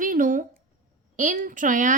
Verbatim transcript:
we know in triangle